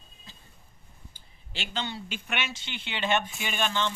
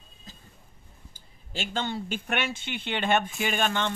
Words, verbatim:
एकदम डिफरेंट सी शेड है। अब शेड का नाम